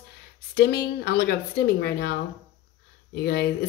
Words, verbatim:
Stimming. I'm looking up stimming right now. You guys, it's